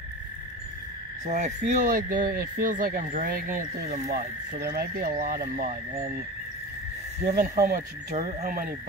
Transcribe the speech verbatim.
So I feel like there, it feels like I'm dragging it through the mud. So there might be a lot of mud. And given how much dirt, how many